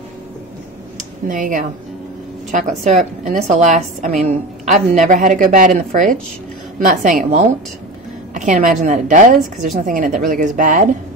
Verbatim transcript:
And there you go. Chocolate syrup. And this will last, I mean, I've never had it go bad in the fridge. I'm not saying it won't. I can't imagine that it does because there's nothing in it that really goes bad.